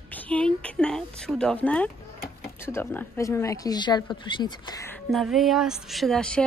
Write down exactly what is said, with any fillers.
Piękne, cudowne. Cudowne. Weźmiemy jakiś żel pod prysznic na wyjazd, przyda się.